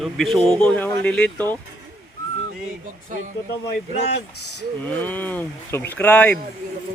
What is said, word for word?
Bisugo siya ang lilito. Dito to my vlogs. Mm, subscribe.